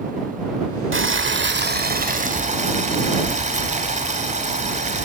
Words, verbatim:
(no speech)